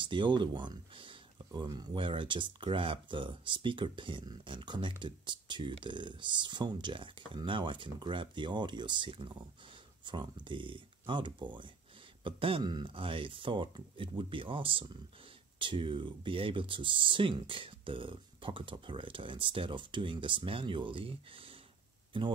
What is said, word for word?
the older one, um, where I just grabbed the speaker pin and connected to the phone jack, and now I can grab the audio signal from the Audiboy. But then I thought it would be awesome to be able to sync the Pocket Operator instead of doing this manually,